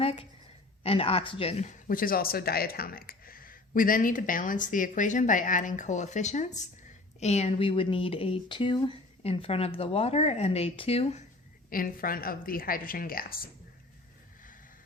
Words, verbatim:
and oxygen, which is also diatomic. We then need to balance the equation by adding coefficients, and we would need a two in front of the water and a two in front of the hydrogen gas.